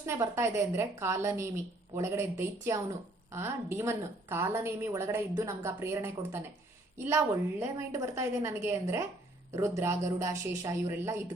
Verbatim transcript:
ಪ್ರಶ್ನೆ ಬರ್ತಾ ಇದೆ ಅಂದ್ರೆ ಕಾಲನೇಮಿ ಒಳಗಡೆ ದೈತ್ಯ ಅವನು ಆ ಡಿಮನ್ ಕಾಲನೇಮಿ ಒಳಗಡೆ ಇದ್ದು ನಮ್ಗ ಪ್ರೇರಣೆ ಕೊಡ್ತಾನೆ. ಇಲ್ಲ ಒಳ್ಳೆ ಮೈಂಡ್ ಬರ್ತಾ ಇದೆ ನನಗೆ ಅಂದ್ರೆ ರುದ್ರ ಗರುಡ ಶೇಷ ಇವರೆಲ್ಲ ಇದು